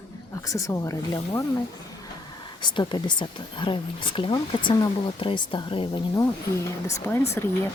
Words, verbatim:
Аксесуари для ванни. сто п'ятдесят гривень склянка, ціна була триста гривень. Ну і диспенсер є